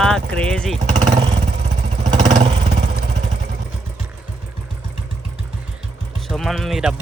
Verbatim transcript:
Crazy. So మనం ఈ డబ్బు